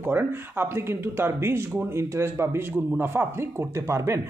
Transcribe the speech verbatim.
করেন আপনি কিন্তু তার বিশ গুণ ইন্টারেস্ট বা বিশ গুণ মুনাফা আপনি করতে পারবেন।